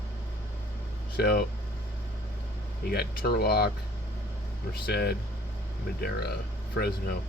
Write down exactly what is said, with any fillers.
So, you got Turlock, Merced, Madera, Fresno,